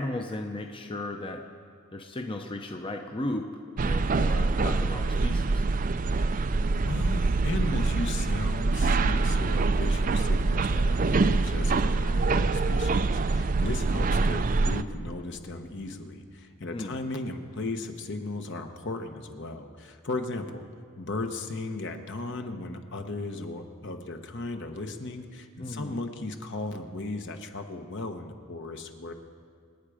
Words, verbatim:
Animals then make sure that their signals reach the right group, not the wrong species. Animals use sound, sense, and visual signals to just species. And this helps their group notice them easily. And the timing and place of signals are important as well. For example, birds sing at dawn when others or of their kind are listening, and some monkeys call in ways that travel well in the forest where